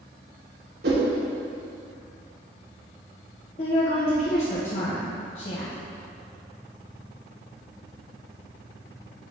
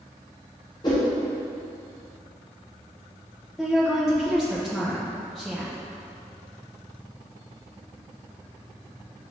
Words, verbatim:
So you're going to Petersburg tomorrow? She asked.